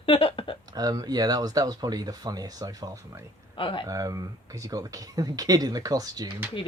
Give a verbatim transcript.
um, yeah, that was that was probably the funniest so far for me. Okay. Um, because you got the kid, the kid in the costume.